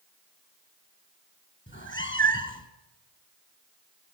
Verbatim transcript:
(no speech)